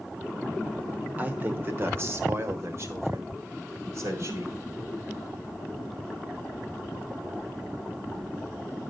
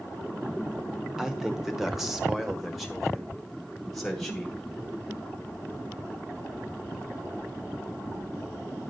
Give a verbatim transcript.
"I think the ducks spoil their children," said she.